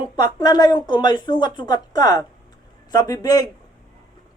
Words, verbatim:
Yung pakla na yung kung may sugat-sugat ka sa bibig,